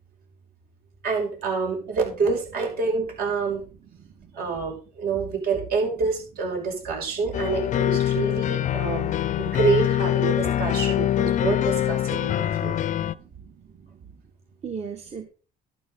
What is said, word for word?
And um, with this, I think um, uh, you know we can end this uh, discussion. And it was really uh, great having a discussion. It was worth discussing with you. Yes, it